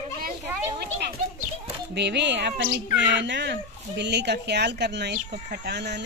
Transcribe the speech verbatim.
Baby अपन ना बिल्ली का ख्याल करना, इसको फटाना नहीं।